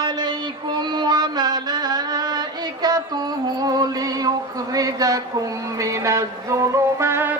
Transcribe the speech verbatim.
عليكم وملائكته ليخرجكم من الظلمات